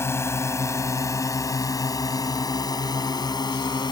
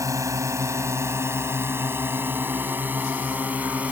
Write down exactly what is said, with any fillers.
(no speech)